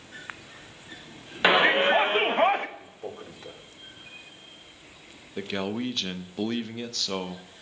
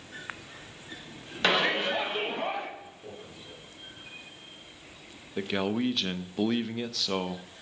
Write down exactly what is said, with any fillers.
The Galwegian believing it so.